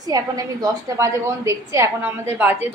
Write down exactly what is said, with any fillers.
এখন আমি দশটা বাজে কখন দেখছি, এখন আমাদের বাজে